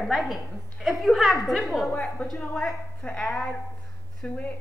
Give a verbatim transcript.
leggings. If you have dimples. But you know what? But you know what? To add to it,